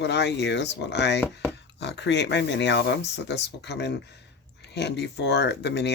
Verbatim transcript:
what I use when I uh, create my mini albums. So this will come in handy for the mini